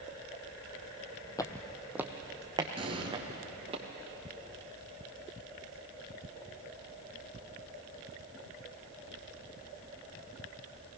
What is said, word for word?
(no speech)